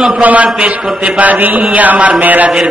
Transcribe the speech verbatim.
প্রমাণ পেশ করতে পারি আমার মেরাজের